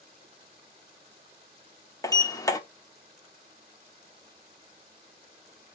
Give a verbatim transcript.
(no speech)